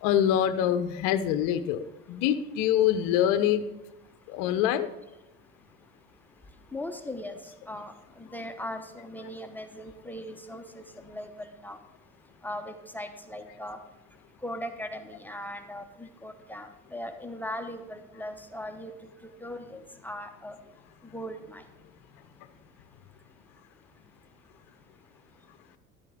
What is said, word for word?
A lot of hassle later. Did you learn it online? Mostly, yes. Uh, there are so many amazing free resources available now. Uh, websites like uh, Code Academy and uh, Free Code Camp, they are invaluable. Plus, uh, YouTube tutorials are a gold mine.